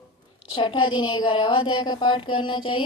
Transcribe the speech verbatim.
छठा दिन ग्यारहवां अध्याय का पाठ करना चाहिए।